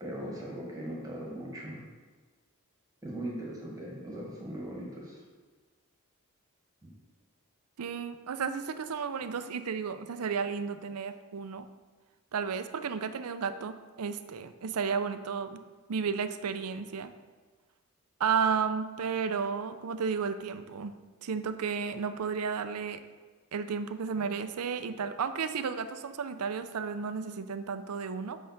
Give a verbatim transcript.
pero es algo que he notado mucho. Es muy interesante, los datos son muy bonitos. Sí, o sea, sí sé que son muy bonitos y te digo, o sea, sería lindo tener uno, tal vez, porque nunca he tenido un gato, este, estaría bonito vivir la experiencia. Am, pero, como te digo, el tiempo. Siento que no podría darle el tiempo que se merece y tal. Aunque si los gatos son solitarios, tal vez no necesiten tanto de uno.